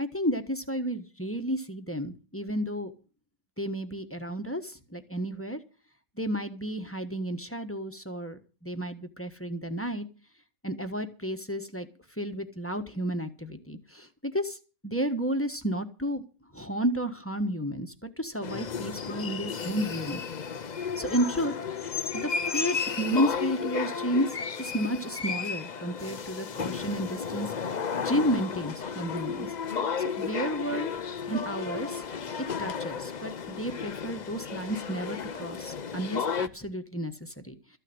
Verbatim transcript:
I think that is why we rarely see them, even though they may be around us, like anywhere. They might be hiding in shadows, or they might be preferring the night and avoid places like filled with loud human activity, because their goal is not to haunt or harm humans but to survive peacefully in their own realm. So, in truth, the fear humans feel towards genes is much smaller compared to the caution and distance gene maintains from humans. So, their world and ours, it touches, but they prefer those lines never to cross unless absolutely necessary.